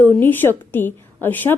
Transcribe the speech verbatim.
दोन्ही शक्ती अशा